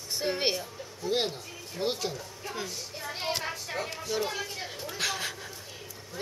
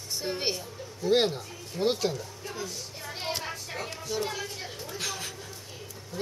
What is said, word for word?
それ上や上やな戻っちゃうんだうん乗ろう